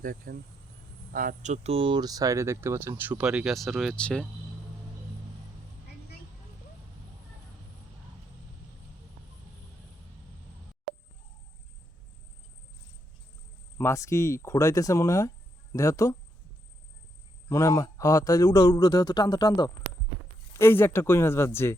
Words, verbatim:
দেখেন। আর চতুর সাইডে দেখতে পাচ্ছেন সুপারি গাছ রয়েছে। মাছ কি খোড়াইতেছে মনে হয়, দেখো তো মনে হয়। হ্যাঁ তাহলে উড়ো উড়ো, দেখো তো, টান দাও টান দাও। এই যে একটা কই মাছ বাজছে।